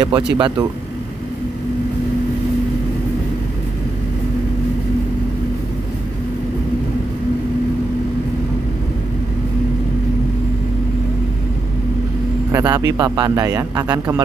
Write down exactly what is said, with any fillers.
Poci Batu. Kereta api Papandayan akan kembali